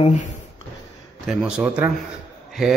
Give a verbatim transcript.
Tenemos otra.